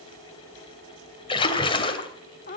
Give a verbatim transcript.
(no speech)